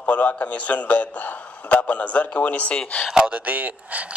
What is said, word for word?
خپلواک کمیسیون باید دا په نظر کې ونیسي او د دې